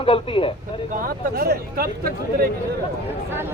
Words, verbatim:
गलती है। कहाँ तक कब तक सुधरेगी?